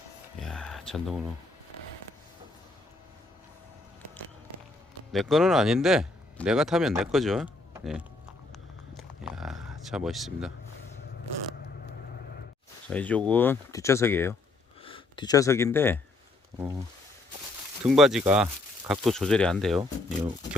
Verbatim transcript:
야, 전동으로. 내 거는 아닌데 내가 타면 내 거죠. 네. 야, 차 멋있습니다. 자, 이쪽은 뒷좌석이에요. 뒷좌석인데 어, 등받이가 각도 조절이 안 돼요.